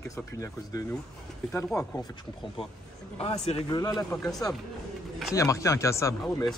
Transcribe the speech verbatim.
qu'elle soit punie à cause de nous. Et t'as droit à quoi en fait? Je comprends pas. Ah, ces règles-là, là, pas cassables. Si, il y a marqué incassable. Ah ouais, mais